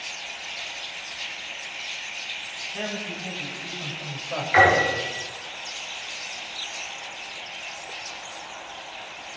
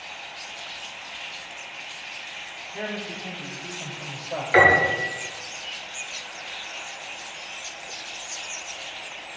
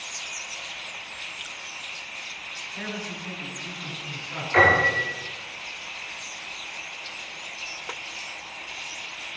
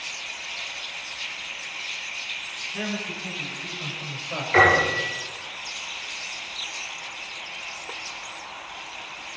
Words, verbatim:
Parents who take the system from the start.